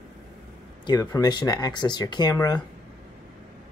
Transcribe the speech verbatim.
Give it permission to access your camera.